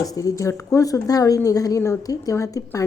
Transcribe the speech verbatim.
असते ती झटकून सुद्धा अळी निघाली नव्हती तेव्हा ती पाणी